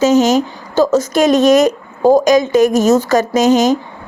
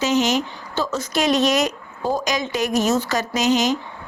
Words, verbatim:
हैं तो उसके लिए ओ एल टैग यूज़ करते हैं।